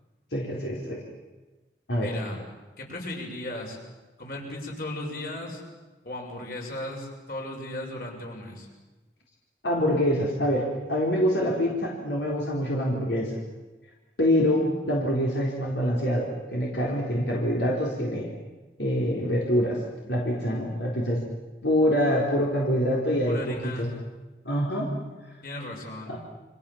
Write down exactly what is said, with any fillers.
Sí, sí, sí. A ver. Mira, ¿qué preferirías? ¿Comer pizza todos los días o hamburguesas todos los días durante un mes? Hamburguesas. A ver, a mí me gusta la pizza, no me gusta mucho la hamburguesa, pero la hamburguesa es más balanceada. Tiene carne, tiene carbohidratos, tiene eh, verduras. La pizza no, la pizza es pura, puro carbohidrato y hay Pura harina. poquitos. Ajá. Tienes razón.